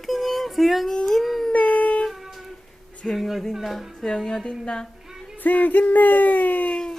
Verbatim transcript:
세영이 있네. 세영이 어딨나? 세영이 어딨나? 세영이 있네.